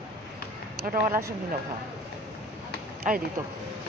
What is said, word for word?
Orang-orang Sandinova. Ay, dito.